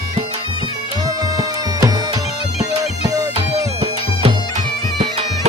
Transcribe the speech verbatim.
(no speech)